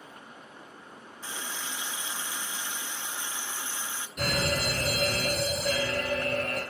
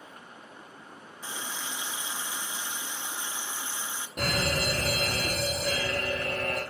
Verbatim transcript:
(no speech)